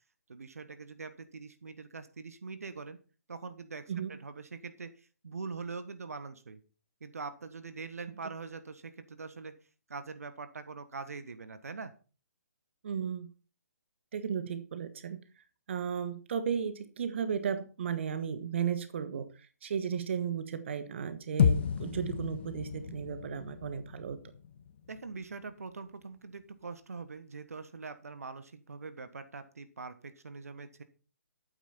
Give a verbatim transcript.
তো বিষয়টাকে যদি আপনি ত্রিশ মিনিটের কাজ ত্রিশ মিনিটে করেন, তখন কিন্তু হু, হু। অ্যাকসেপ্টেড হবে। সেক্ষেত্রে ভুল হলেও কিন্তু মানানসই। কিন্তু আপনার যদি ডেডলাইন পার হয়ে যেত, সেক্ষেত্রে তো আসলে কাজের ব্যাপারটা কোনো কাজেই দিবে না, তাই না? হুম, এটা কিন্তু ঠিক বলেছেন। আম তবে এই যে কিভাবে এটা মানে আমি ম্যানেজ করব, সেই জিনিসটাই আমি বুঝে পাই না যে যদি কোন উপদেশ দিতেন এই ব্যাপারে আমাকে অনেক ভালো হতো। দেখেন বিষয়টা ১ম, ১ম কিন্তু একটু কষ্ট হবে। যেহেতু আসলে আপনার মানসিকভাবে ব্যাপারটা আপনি পারফেকশনিজম এ ছে